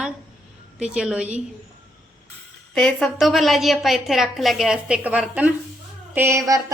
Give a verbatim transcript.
ਤੇ ਚਲੋ ਜੀ। ਤੇ ਸਭ ਤੋਂ ਪਹਿਲਾਂ ਜੀ ਆਪਾਂ ਇੱਥੇ ਰੱਖ ਲਿਆ ਗੈਸ ਤੇ ਇੱਕ ਬਰਤਨ, ਤੇ ਬਰਤਨ